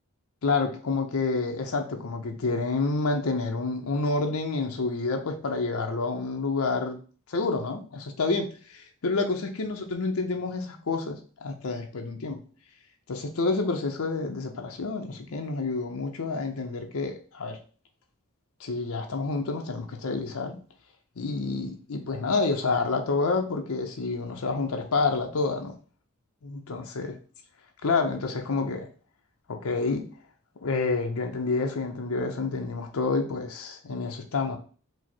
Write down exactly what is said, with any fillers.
Claro, que como que, exacto, como que quieren mantener un, un orden en su vida, pues para llevarlo a un lugar seguro, ¿no? Eso está bien. Pero la cosa es que nosotros no entendemos esas cosas hasta después de un tiempo. Entonces todo ese proceso de, de separación, no sé qué, nos ayudó mucho a entender que, a ver, si ya estamos juntos nos tenemos que estabilizar y, y pues nada, y usarla toda, porque si uno se va a juntar es para darla toda, ¿no? Entonces, claro, entonces como que, ok, eh, yo entendí eso y entendió eso, entendimos todo y pues en eso estamos.